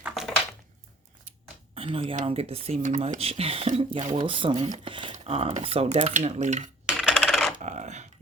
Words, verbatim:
I know y'all don't get to see me much. Y'all will soon. Um, so definitely uh,